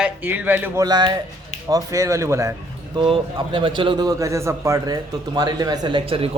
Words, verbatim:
Yield value बोला है और फेयर वैल्यू बोला है। तो अपने बच्चे लोग देखो कैसे सब पढ़ रहे हैं। तो तुम्हारे लिए मैं ऐसे लेक्चर रिकॉर्ड